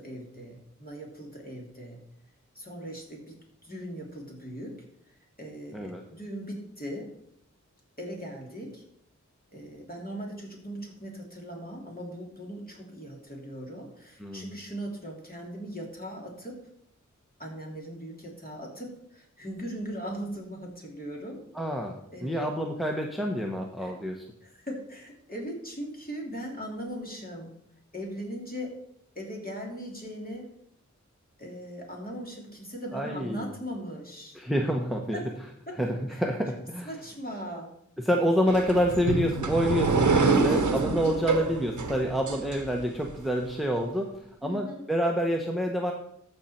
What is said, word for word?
Evde, kına yapıldı evde. Sonra işte bir düğün yapıldı büyük. Ee, Evet. Düğün bitti. Eve geldik. Ee, ben normalde çocukluğumu çok net hatırlamam ama bu, bunu çok iyi hatırlıyorum. Çünkü Hmm. şunu hatırlıyorum. Kendimi yatağa atıp, annemlerin büyük yatağa atıp hüngür hüngür ağladığımı hatırlıyorum. A! Niye Evet. ablamı kaybedeceğim diye mi a ağlıyorsun? Evet, çünkü ben anlamamışım. Evlenince eve gelmeyeceğini e, anlamamışım. Kimse de bana Ay, anlatmamış. kıyamam ya. Çok saçma. E, sen o zamana kadar seviniyorsun, oynuyorsun birlikte ama ne olacağını bilmiyorsun. Hani ablam evlenecek, çok güzel bir şey oldu Hı ama hı. beraber yaşamaya devam